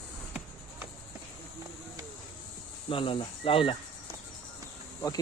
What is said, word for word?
ल ल ल लाउला